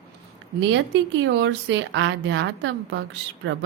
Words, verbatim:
नियति की ओर से आध्यात्म पक्ष प्रबल